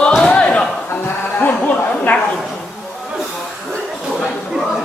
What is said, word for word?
เฮ้ยเนาะพูดพูดนัก